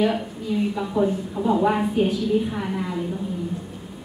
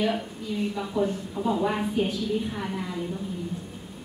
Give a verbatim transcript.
เยอะมีบางคนเขาบอกว่าเสียชีวิตคานาเลยก็มี